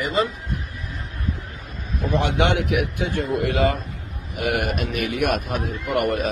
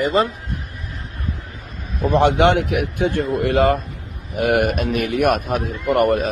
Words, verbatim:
أيضا. وبعد ذلك اتجهوا إلى النيليات، هذه القرى